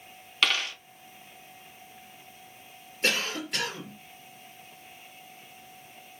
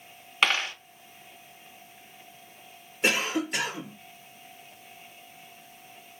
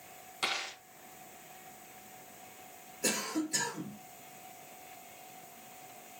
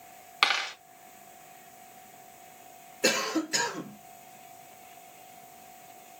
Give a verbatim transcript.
(no speech)